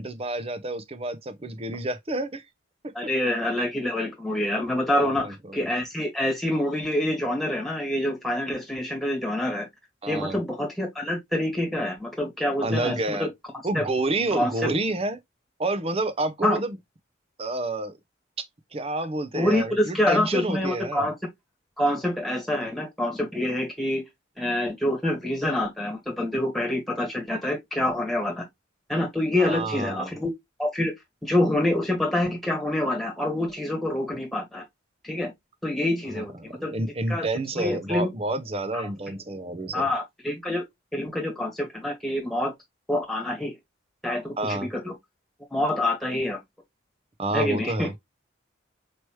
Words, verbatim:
बाहर जाता है, उसके बाद सब कुछ गिर ही जाता है। अरे अलग ही लेवल की मूवी है यार, मैं बता रहा हूँ ना कि ऐसी ऐसी मूवी, ये ये जॉनर है ना, ये जो फाइनल डेस्टिनेशन का जो जॉनर है, ये हाँ मतलब बहुत ही अलग तरीके का है। मतलब क्या बोलते हैं ना, अलग है इसमें यार, मतलब वो कॉन्सेप्ट गोरी और कॉन्सेप्ट गोरी है, और मतलब आपको हाँ मतलब आ, क्या बोलते हैं गोरी यार, प्लस क्या है ना, कि टेंशन उसमें होती है मतलब यार। कॉन्सेप्ट कॉन्सेप्ट ऐसा है ना, कॉन्सेप्ट ये है कि अ, जो उसमें विजन आता है, मतलब बंदे को पहले ही पता चल जाता है क्या होने वाला है है ना, तो ये अलग चीज है। और फिर हाँ वो और फिर जो होने उसे पता है कि क्या होने वाला है, और वो चीजों को रोक नहीं पाता है। ठीक है, तो यही चीजें होती है, मतलब इनका इंटेंस है, फिल्म बहुत बहुत ज्यादा हाँ इंटेंस है यार ये सब। हाँ फिल्म का जो फिल्म का जो कॉन्सेप्ट है ना कि मौत को आना ही है, चाहे तुम कुछ भी हाँ कर लो, वो मौत आता ही है आपको, हाँ है कि वो तो नहीं? है।